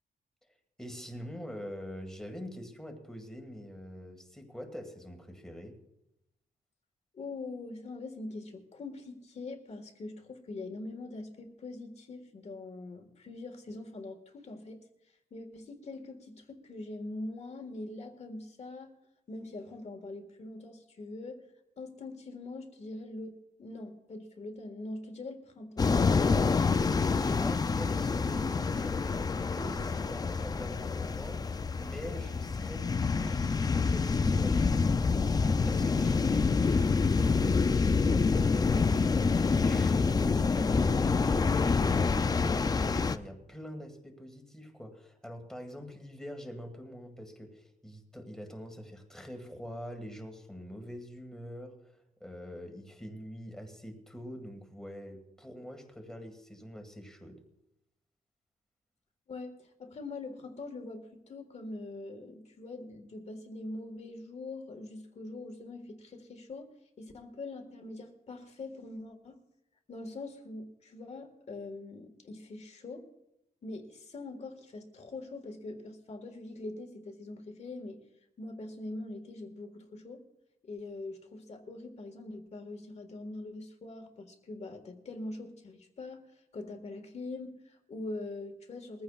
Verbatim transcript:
Et sinon, euh, j'avais une question à te poser, mais euh, c'est quoi ta saison préférée? Ouh, ça en vrai, c'est une question compliquée parce que je trouve qu'il y a énormément d'aspects positifs dans plusieurs saisons, enfin dans toutes en fait, mais aussi quelques petits trucs que j'aime moins, mais là comme ça, même si après on peut en parler plus longtemps si tu veux, instinctivement je te dirais le... Non, pas du tout l'automne, non, je te dirais le printemps. Ah, je suis d'accord avec toi. Euh, aussi, il y a certains inconvénients, mais je serais plus sur le fait que ce soit l'été. Parce que l'été, euh, je trouve que il fait beau, et enfin, il y a plein d'aspects positifs, quoi. Alors, par exemple, l'hiver, j'aime un peu moins parce que il, ten- il a tendance à faire très froid, les gens sont de mauvaise humeur, euh, il fait nuit assez tôt, donc ouais, pour moi, je préfère les saisons assez chaudes. Ouais, après moi le printemps je le vois plutôt comme euh, tu vois de passer des mauvais jours jusqu'au jour où justement il fait très très chaud et c'est un peu l'intermédiaire parfait pour moi dans le sens où tu vois euh, il fait chaud mais sans encore qu'il fasse trop chaud parce que pers- enfin toi tu dis que l'été c'est ta saison préférée mais moi personnellement l'été j'ai beaucoup trop chaud et euh, je trouve ça horrible par exemple de ne pas réussir à dormir le soir parce que bah t'as tellement chaud que tu n'y arrives pas quand t'as pas la clim ou euh, tu vois, ce genre de